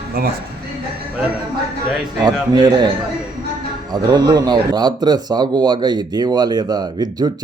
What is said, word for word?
ನಮಸ್ತೆ ಆತ್ಮೀಯರೇ, ಅದರಲ್ಲೂ ನಾವು ರಾತ್ರಿ ಸಾಗುವಾಗ ಈ ದೇವಾಲಯದ ವಿದ್ಯುತ್